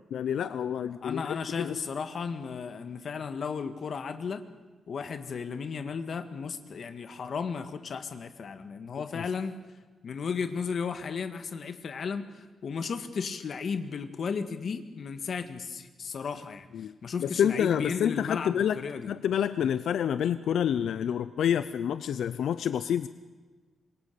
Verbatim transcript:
يعني لا هو انا انا شايف الصراحه ان ان فعلا لو الكره عادله، واحد زي لامين يامال ده مست يعني حرام ما ياخدش احسن لعيب في العالم، لان هو فعلا من وجهه نظري هو حاليا احسن لعيب في العالم، وما شفتش لعيب بالكواليتي دي من ساعه ميسي الصراحه، يعني ما شفتش لعيب بس انت خدت بالك خدت بالك من الفرق ما بين الكره الاوروبيه في الماتش زي في ماتش بسيط